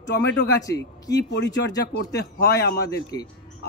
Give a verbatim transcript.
tomato গাছে কি পরিচর্যা করতে হয় আমাদেরকে